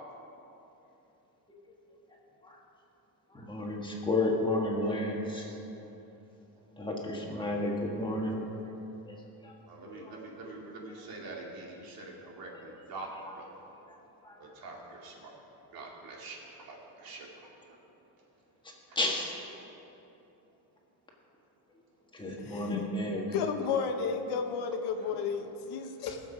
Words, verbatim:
Morning, Squirt. Morning, Lance. Doctor Smiley, good morning. Uh, let me let me let me let me say that again. You said it correctly, Doctor Latanya Smiley. God bless you. God bless you. Good morning, Nick. Good morning. Good morning. Good morning. You